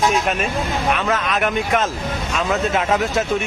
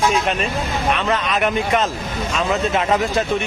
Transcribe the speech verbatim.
এখানে আমরা আগামীকাল আমরা যে ডাটাবেসটা তৈরি